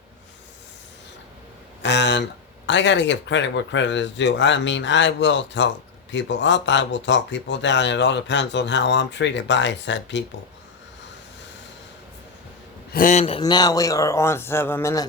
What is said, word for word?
And I gotta give credit where credit is due. I mean, I will talk people up, I will talk people down. It all depends on how I'm treated by said people. And now we are on seven minutes.